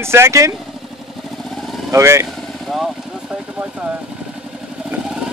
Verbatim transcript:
Second? Okay. No, just taking my time.